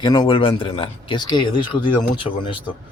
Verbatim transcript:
que no vuelva a entrenar. Que es que he discutido mucho con esto.